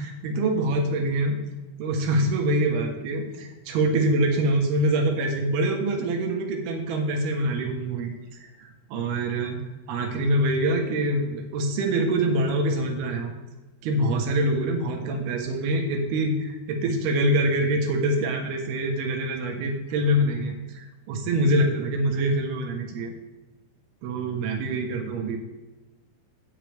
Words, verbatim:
एक तो वो बहुत फ़नी है। तो उसमें उसमें वही है बात कि छोटी-सी प्रोडक्शन हाउस में उन्होंने ज़्यादा पैसे बड़े होके पता चला कि उन्होंने कितना कम पैसे में बना ली वो मूवी। और आखिरी में वही हुआ कि उससे मेरे को जब बड़ा होके समझ में आया कि बहुत सारे लोगों ने बहुत कम पैसों में इतनी इतनी स्ट्रगल कर कर के छोटे से कैमरे से जगह-जगह जाके फ़िल्में बनाई हैं। उससे मुझे लगता था कि मुझे भी फ़िल्में बनानी चाहिए। तो मैं भी वही करता हूँ अभी।